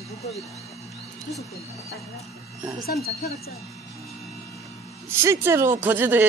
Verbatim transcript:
무슨 그 삼 잡혀갔죠? 실제로 거제도에